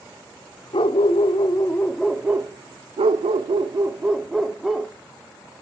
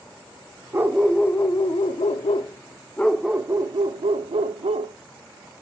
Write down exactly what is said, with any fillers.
(no speech)